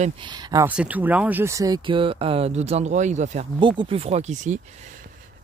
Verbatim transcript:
Alors c'est tout blanc, je sais que euh, d'autres endroits il doit faire beaucoup plus froid qu'ici.